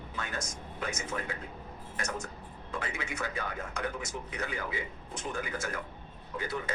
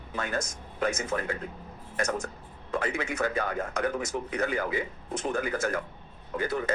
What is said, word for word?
Minus price in foreign country, ऐसा बोल सकते। तो अल्टीमेटली फर्क क्या आ गया, अगर तुम इसको इधर ले आओगे उसको उधर लेकर चल जाओ, ओके, तो